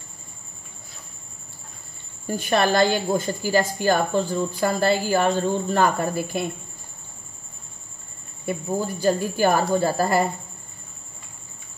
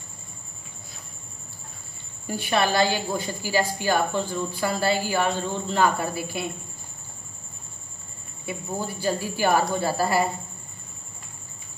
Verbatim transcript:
इंशाल्लाह ये गोश्त की रेसिपी आपको ज़रूर पसंद आएगी, आप ज़रूर बनाकर देखें। ये बहुत जल्दी तैयार हो जाता है।